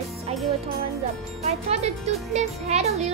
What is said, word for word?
I gave a thumbs up. I thought the Toothless had a little